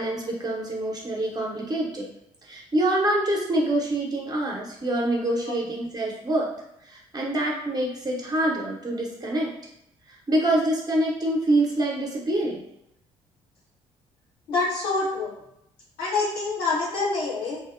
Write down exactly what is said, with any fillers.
balance becomes emotionally complicated. You are not just negotiating hours, you are negotiating self worth, and that makes it harder to disconnect because disconnecting feels like disappearing. That's so true. And I think another layer is